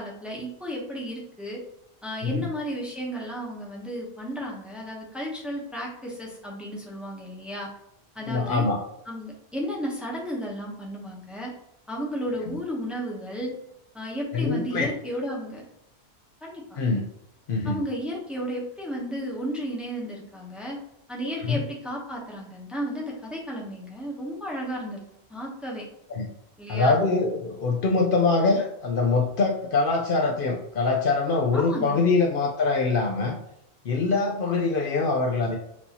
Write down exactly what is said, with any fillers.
காலத்துல இப்போ எப்படி இருக்கு? அ என்ன ம்ஹ்ம். மாரி விஷயங்கள்லாம் அவங்க வந்து பண்றாங்க? அதாவது கல்ச்சுரல் பிராக்டிஸஸ் அப்படின்னு சொல்லுவாங்க இல்லையா? ஆமா, அதாவது ஆமா. அவங்க என்னென்ன சடங்குகள்லாம் பண்ணுவாங்க? அவங்களோட நிச்சயமா. ஊர் உணவுகள் அ எப்படி வந்து உண்மை. இயற்கையோட அவங்க கண்டிப்பாங்க. ம். ம்ஹ்ம். அவங்க இயற்கையோட எப்படி வந்து ஒன்றி இணைந்திருக்காங்க? அந்த இயற்கைய ம்ஹ்ம். எப்படி காப்பாத்துறாங்கன்னு தான் வந்து அந்த கதைக்களமேங்க. ரொம்ப அழகா இருந்தது பார்க்கவே. இல்லையா? அதாவது ஒட்டுமொத்தமாக அந்த மொத்த கலாச்சாரத்தையும் கலாச்சாரம்னா ஒரு ஆமாங்க. பகுதியில மாத்திரம் இல்லாம, எல்லா பகுதிகளையும் அவர்கள் அதை